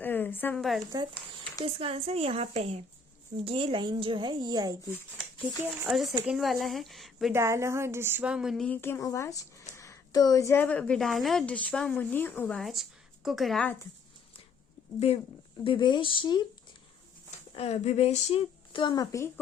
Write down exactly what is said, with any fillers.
संवर्धक, तो इसका आंसर यहाँ पे है, ये लाइन जो है ये आएगी, ठीक है। और जो सेकंड वाला है विडालः दृष्ट्वा मुनिः किम उवाच, तो जब विडालः दृष्ट्वा मुनिः उवाच कुकरात बिभेषि बिभेषि त्वमपि